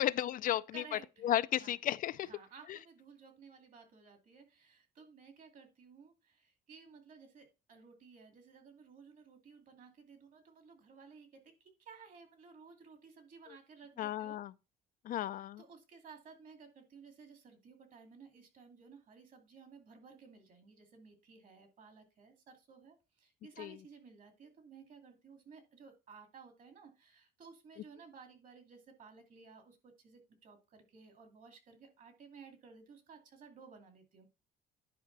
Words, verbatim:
में धूल झोंकनी करेक्ट। पड़ती है हर किसी हाँ, के। हाँ, आँखों में धूल झोंकने वाली बात हो जाती है। तो मैं क्या करती हूँ कि मतलब जैसे अ, रोटी है, जैसे अगर मैं रोज़ उन्हें रोटी बना के दे दूँ ना, तो मतलब घरवाले ये कहते हैं कि क्या है मतलब रोज़ रोटी-सब्ज़ी बना के रख देते हो। हाँ, तो हाँ। उसके साथ-साथ मैं क्या करती हूँ, जैसे जो सर्दियों का टाइम है ना, इस टाइम जो है ना हरी सब्जियाँ हमें भर-भर के मिल जाएँगी। जैसे मेथी है, पालक है, सरसों है, ये जी। सारी चीज़ें मिल जाती है। तो मैं क्या करती हूँ, उसमें जो आटा होता है ना, तो उसमें जो है ना बारीक-बारीक जैसे पालक लिया, उसको अच्छे से चॉप करके और वॉश करके आटे में ऐड कर देती हूँ, उसका अच्छा-सा डो बना लेती हूँ।